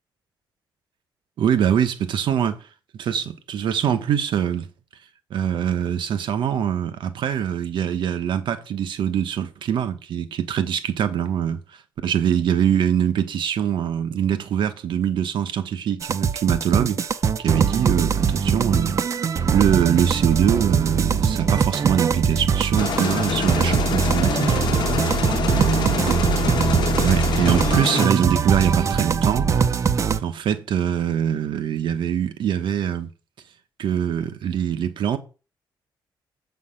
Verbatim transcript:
Oui, bah oui, c'est- de toute façon, euh, de toute façon, de toute façon, en plus, euh, euh, sincèrement, euh, après, euh, il y a, il y a l'impact des C O deux sur le climat qui, est qui est très discutable, hein. Euh, j'avais, il y avait eu une pétition, euh, une lettre ouverte de mille deux cents scientifiques euh, climatologues qui avaient dit, euh, attention, euh, le, le C O deux, euh, ça n'a pas forcément d'implication sur le climat et sur le réchauffement climatique. Ouais. Et en plus, là, ils ont découvert il n'y a pas très longtemps qu'en fait, euh, il y avait eu, il y avait euh, que les, les plantes